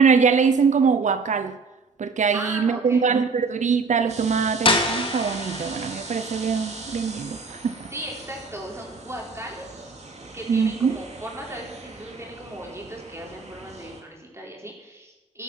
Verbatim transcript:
Bueno, ya le dicen como guacal, porque ahí Ah, ok. meten todas las verduritas, los tomates, ah, está bonito, bueno, a mí me parece bien, bien lindo. Sí, exacto. Son guacales que tienen Ujú. como formas, a veces incluso tienen como bollitos que hacen formas de florecita y así.